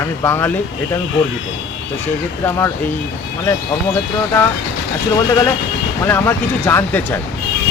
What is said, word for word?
আমি বাঙালি, এটা আমি গর্বিত। তো সেই ক্ষেত্রে আমার এই মানে ধর্মক্ষেত্রটা অ্যাকচুয়ালি বলতে গেলে মানে আমার কিছু জানতে চাই।